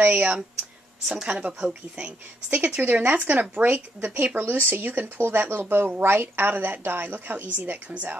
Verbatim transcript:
a um, some kind of a pokey thing. Stick it through there, and that's going to break the paper loose so you can pull that little bow right out of that die. Look how easy that comes out.